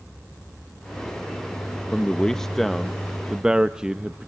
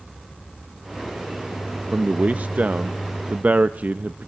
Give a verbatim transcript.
From the waist down, the barricade had